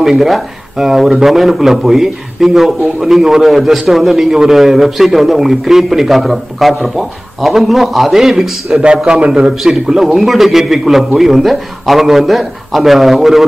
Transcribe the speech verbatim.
அப்படிங்கிற ஒரு டொமைனுக்குள்ள போய் நீங்க நீங்க ஒரு ஜஸ்ட் வந்து நீங்க ஒரு வெப்சைட்டை வந்து உங்களுக்கு கிரியேட் பண்ணி காட்டுற காட்டுறப்போ அவங்களும் அதே விக்ஸ் டாட் காம் என்ற வெப்சைட்டுக்குள்ள உங்களுடைய கேட்வேக்குள்ள போய் வந்து அவங்க வந்து அந்த ஒரு